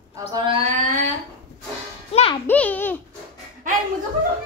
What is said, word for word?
Apa lah? Nadi. Eh, mau apa?